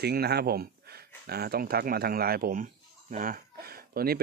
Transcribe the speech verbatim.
ทิ้งนะครับผมนะต้องทักมาทางไลน์ผมนะตัวนี้